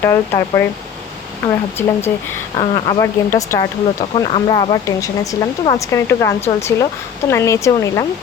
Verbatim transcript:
তারপরে আমরা ভাবছিলাম যে আবার গেমটা স্টার্ট হলো, তখন আমরা আবার টেনশনে ছিলাম। তো মাঝখানে একটু গান চলছিল, তো না নেচেও নিলাম।